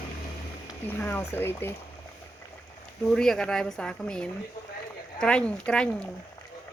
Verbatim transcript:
ตีฮาวเสยเตะรู้เรียกอะไรภาษาเขมรกรั้งกรั้ง